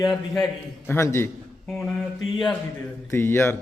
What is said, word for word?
ਹਜ਼ਾਰ ਦੀ ਹੈਗੀ ਹਾਂਜੀ ਹੁਣ ਤੀਹ ਹਜ਼ਾਰ ਦੀ ਦੇ ਦਿੰਦੇ ਤੀਹ ਹਜ਼ਾਰ